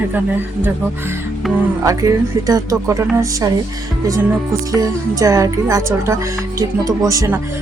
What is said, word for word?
এখানে দেখো আর কি এটা তো কটনের শাড়ি, এই জন্য কুচলে যায় আর কি, আঁচলটা ঠিক মতো বসে না।